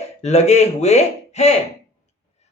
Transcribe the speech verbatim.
लगे हुए हैं।